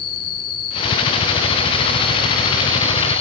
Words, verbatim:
(no speech)